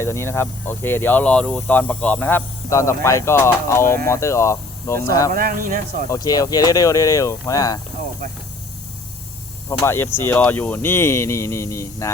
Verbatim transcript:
ตัวนี้นะครับโอเคเดี๋ยวรอดูตอนประกอบนะครับตอนต่อไปก็เอามอเตอร์ออกลงนะครับมานั่งนี่นะสอดโอเคโอเคเร็วเร็วเร็วเร็วมาเนี่ยเอาออกไปเพราะว่า เอฟ ซี รออยู่นี่นี่นี่นี่นะ